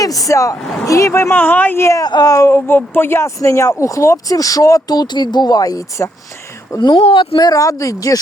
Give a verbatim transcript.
І вимагає е, пояснення у хлопців, що тут відбувається. Ну от ми раді,